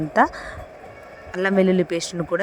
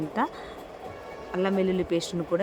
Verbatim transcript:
అంతా అల్లం వెల్లుల్లి పేస్ట్ను కూడా